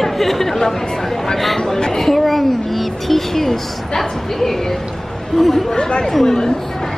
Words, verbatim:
I love my mom. Coral me tissues. That's weird. Oh my gosh, that toilet.